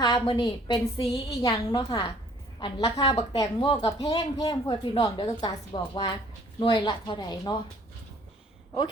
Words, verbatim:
พามื้อนี้เป็นสีอีหยังเนาะค่ะอันราคาบักแตงโมกับแพงแพงพ่อพี่น้องเดี๋ยวตาสิบอกว่าหน่วยละเท่าไหร่เนาะโอเค